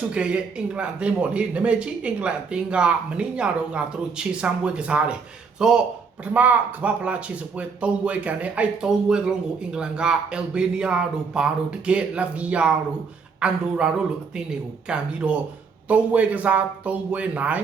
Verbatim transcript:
သူကရဲ့အင်္ဂလန်အသင်းပေါ့လေနာမည်ကြီးအင်္ဂလန်အသင်းကမနေ့ညတော့ကသူတို့ခြေစမ်းပွဲကစားတယ်ဆိုတော့ပထမကမ္ဘာဖလားခြေစပွဲသုံးပွဲကန်တယ်အဲ့သုံးပွဲစလုံးကိုအင်္ဂလန်ကအယ်ဘေးနီးယားတို့ဘာတို့တကယ်လက်ဗီယာတို့အန်ဒိုရာတို့လိုအသင်းတွေကိုကန်ပြီးတော့သုံးပွဲကစားသုံးပွဲနိုင်